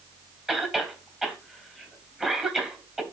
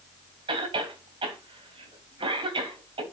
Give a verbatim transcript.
(no speech)